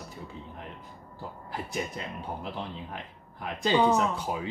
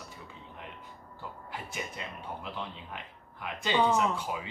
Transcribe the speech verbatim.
條片係係隻隻唔同嘅，當然係係即係其實佢。